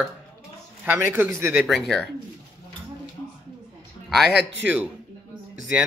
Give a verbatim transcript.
How many cookies did they bring here? I had two. Xander